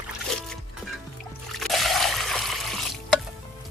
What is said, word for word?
(no speech)